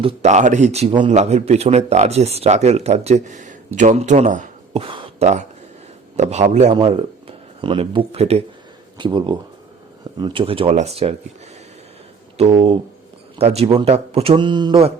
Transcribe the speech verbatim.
কিন্তু তার এই জীবন লাভের পেছনে তার যে স্ট্রাগল, তার যে যন্ত্রণা, উফ, তা তা ভাবলে আমার মানে বুক ফেটে কি বলবো, চোখে জল আসছে আর কি। তো তার জীবনটা প্রচণ্ড একটা